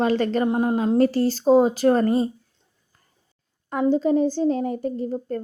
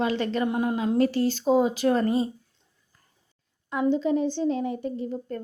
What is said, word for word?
వాళ్ళ దగ్గర మనం నమ్మి తీసుకోవచ్చు అని. అందుకనేసి నేనైతే గివ్ అప్